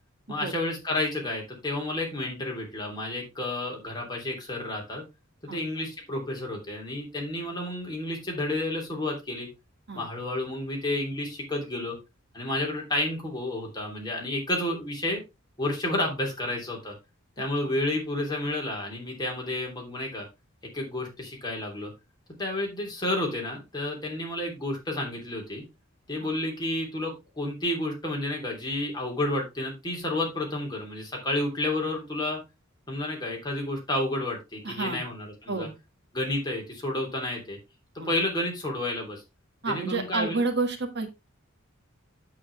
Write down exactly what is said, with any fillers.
मग अशा बरं. वेळेस करायचं काय? तर तेव्हा मला एक मेंटर भेटला. माझ्या एक अ, घरापाशी एक सर राहतात. तर ते हां, इंग्लिशचे प्रोफेसर होते आणि त्यांनी मला मग इंग्लिशचे धडे द्यायला सुरुवात केली. मग हां. हळू-हळू मग मी ते इंग्लिश शिकत गेलो आणि माझ्याकडे टाईम खूप हो होता म्हणजे आणि एकच विषय वर्षभर अभ्यास करायचा होता. त्यामुळे वेळही पुरेसा मिळाला आणि मी त्यामध्ये मग नाही का, एक-एक गोष्ट शिकायला लागलो. तर त्यावेळी ते सर होते ना, तर त्यांनी मला एक गोष्ट सांगितली होती. ते बोलले, की "तुला कोणतीही गोष्ट म्हणजे नाही का, जी अवघड वाटते ना, ती सर्वात प्रथम कर." म्हणजे सकाळी उठल्याबरोबर तुला समजा नाही का, एखादी गोष्ट अवघड वाटते, की जी हां. नाही होणार. हो. समजा गणित आहे, ती सोडवता नाही येते. तर हो. पहिलं गणित सोडवायला बस. हां, म्हणजे जेणेकरून काय होईल अवघड गोष्ट